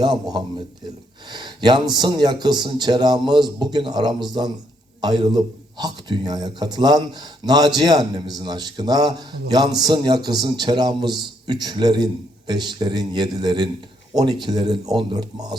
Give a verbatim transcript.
Ya Muhammed diyelim. Yansın yakılsın çerağımız, bugün aramızdan ayrılıp hak dünyaya katılan Naciye annemizin aşkına. Allah. Yansın yakılsın çerağımız, üçlerin, beşlerin, yedilerin, on ikilerin, on dört